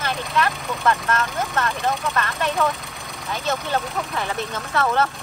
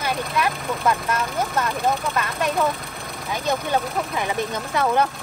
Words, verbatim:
Này thì cát bụi bẩn vào nước vào thì đâu có bám đây thôi. Đấy, nhiều khi là cũng không phải là bị ngấm dầu đâu.